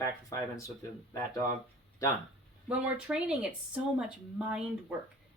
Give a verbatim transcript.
back for five minutes with the, that dog, done. When we're training, it's so much mind work.